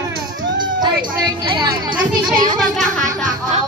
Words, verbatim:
Partner niya. Kasi siya yung maghahatak.